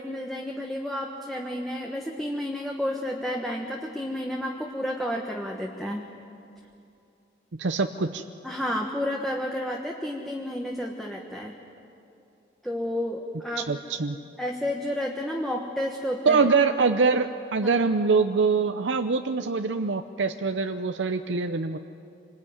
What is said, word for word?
मिल जाएँगे, भले वो आप छह महीने वैसे तीन महीने का कोर्स रहता है बैंक का, तो तीन महीने में आपको पूरा कवर करवा देता है। अच्छा, सब कुछ? हाँ, पूरा कवर करवाते हैं, तीन तीन महीने चलता रहता है। तो अच्छा, आप अच्छा। ऐसे जो रहते हैं ना मॉक टेस्ट होते तो हैं। अगर अगर अगर हम लोग, हाँ वो तो मैं समझ रहा हूँ, मॉक टेस्ट वगैरह वो सारी क्लियर करने में